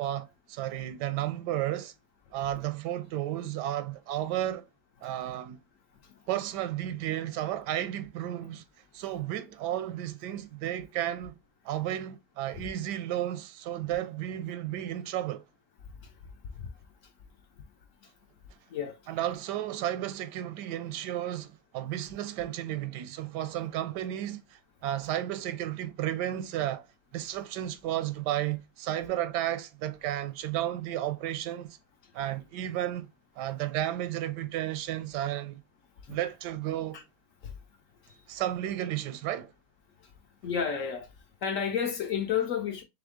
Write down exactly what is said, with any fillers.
uh, sorry, the numbers or the photos or our um, personal details, our I D proofs. So with all these things, they can avail uh, easy loans so that we will be in trouble. Yeah. And also, cybersecurity ensures a business continuity. So, for some companies, uh, cybersecurity prevents uh, disruptions caused by cyber attacks that can shut down the operations and even uh, the damage reputations and let to go some legal issues, right? Yeah, yeah, yeah. And I guess in terms of issue